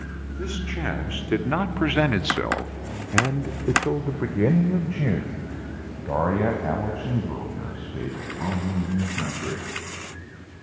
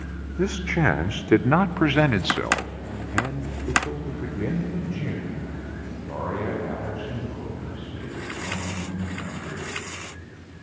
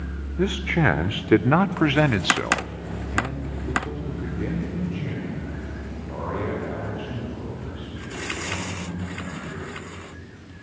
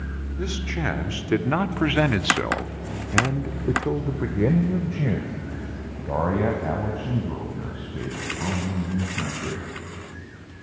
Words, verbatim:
This chance did not present itself, and until the beginning of June, Daria Alexandrovna stayed at home in the country.